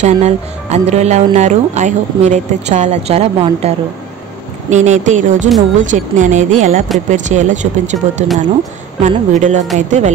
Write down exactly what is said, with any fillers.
Channel అందరూ ఎలా ఉన్నారు? ఐ హోప్ మీరైతే చాలా చాలా బాగుంటారు. నేనైతే ఈరోజు నువ్వుల చట్నీ అనేది ఎలా ప్రిపేర్ చేయాలో చూపించబోతున్నాను. మనం వీడియోలోకి అయితే